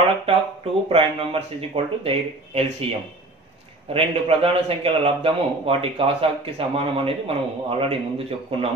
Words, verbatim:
product of two prime numbers is equal to their L C M. రెండు ప్రధాన సంఖ్యల లబ్ధము వాటి కాసాకి సమానం అనేది మనం ఆల్రెడీ ముందు చెప్పుకున్నాము.